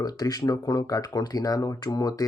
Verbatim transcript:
ત્રીસનો ખૂણો કાટકોણથી નાનો, ચુમ્મોતેર